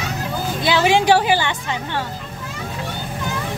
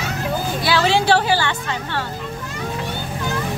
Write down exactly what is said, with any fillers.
Yeah, we didn't go here last time, huh?